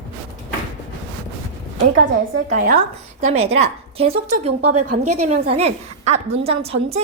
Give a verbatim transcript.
여기까지 했을까요? 그 다음에 얘들아, 계속적 용법의 관계대명사는 앞 문장 전체